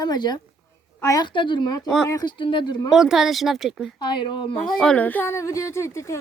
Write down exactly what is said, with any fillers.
Amaca. Ayakta durma. Tek ayak üstünde durma. on tane şınav çekme. Hayır olmaz. Hayır, olur. Bir tane video çektik.